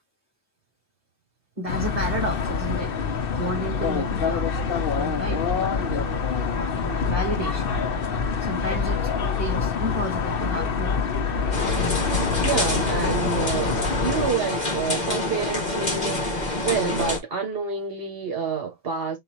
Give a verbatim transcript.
That's a paradox, isn't it? Wanting to Yeah, that was that one, one. right? Oh, yeah. Validation. Sometimes it feels impossible to have both. Yeah, and uh, you know, like uh, some parents may think well, but unknowingly uh, pass